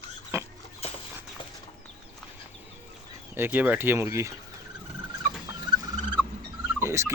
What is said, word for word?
एक ये बैठी है मुर्गी, इसकी